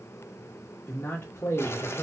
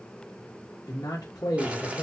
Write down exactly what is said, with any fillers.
Did not play the